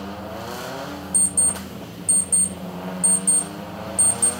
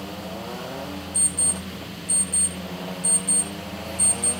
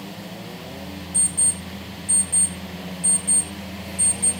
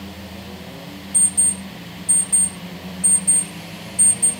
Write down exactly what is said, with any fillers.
(no speech)